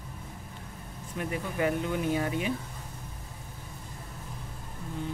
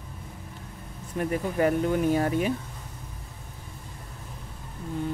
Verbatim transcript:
इसमें देखो वैल्यू नहीं आ रही है।